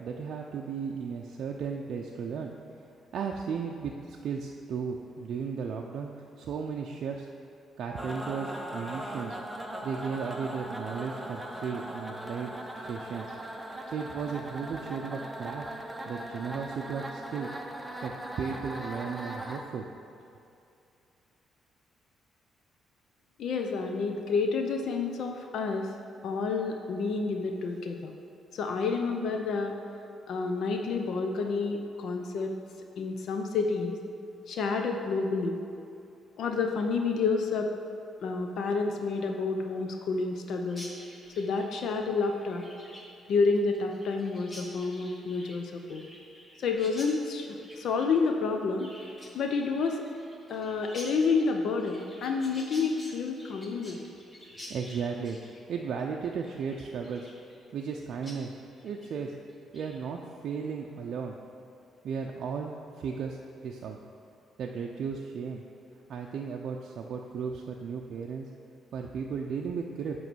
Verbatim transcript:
that you have to be in a certain place to learn. I have seen it with skills too. During the lockdown, so many chefs, carpenters, musicians, they gave away their knowledge for free in live sessions. So it was a global shape of craft, the generosity of skill that people learn and hopeful. Yes, and it created the sense of us all being in the together. So I remember the uh, nightly balcony concerts in some cities shared globally, or the funny videos of uh, parents made about homeschooling struggles. So that shared laughter during the tough time was a form of mutual support. So it wasn't sh- solving the problem, but it was uh, erasing the burden and making it feel communal. Exactly. It validated shared struggles, which is kindness. It says we are not failing alone. We are all figures this out. That reduced shame. I think about support groups for new parents, for people dealing with grief.